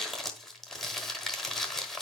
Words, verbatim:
(no speech)